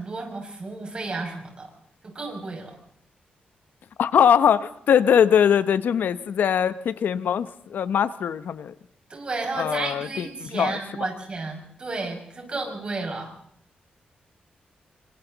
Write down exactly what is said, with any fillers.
很多什么服务费呀、什么的，就更贵了。哦，对对对对对，就每次在 Ticket Monster 呃 Master 上面对，他要加一呃堆订票钱，我是吧？天，对，就更贵了。